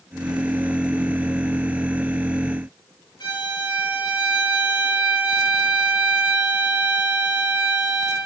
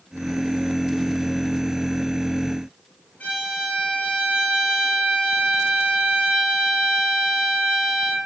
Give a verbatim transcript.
(no speech)